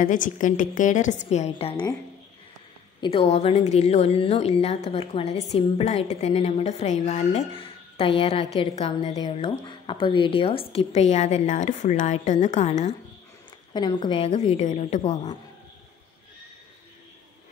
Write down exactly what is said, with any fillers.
അത് chicken ടിക്കയുടെ recipe ആയിട്ടാണ്. ഇത് ഓവണും ഗ്രില്ലും ഒന്നും ഇല്ലാത്തവർക്ക് വളരെ സിമ്പിളായിട്ട് തന്നെ നമ്മുടെ ഫ്രൈ പാനിൽ തയ്യാറാക്കി എടുക്കാവുന്നതേ ഉള്ളൂ. അപ്പോൾ വീഡിയോ സ്കിപ്പ് ചെയ്യാതെ എല്ലാവരും ഫുള്ളായിട്ടൊന്ന് കാണുക. അപ്പോൾ നമുക്ക് വേഗം വീഡിയോയിലോട്ട് പോവാം.